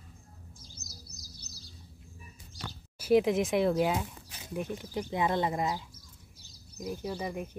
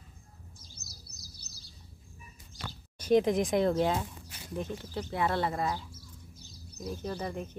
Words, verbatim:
खेत जैसा ही हो गया है। देखिए कितने प्यारा लग रहा है। देखिए उधर देखिए।